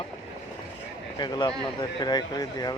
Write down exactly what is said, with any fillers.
এগুলো আপনাদের ফ্রাই করে দেওয়া হবে।